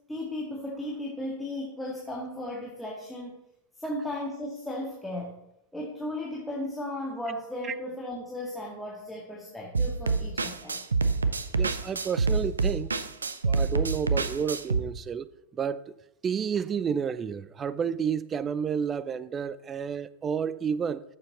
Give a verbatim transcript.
Tea people for tea people, tea equals comfort, reflection, sometimes it's self-care. It truly depends on what's their preferences and what's their perspective for each of them. Yes, I personally think, I don't know about your opinion still, but tea is the winner here. Herbal teas, chamomile, lavender, eh, or even